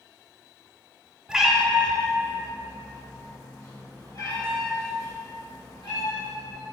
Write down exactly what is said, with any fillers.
(no speech)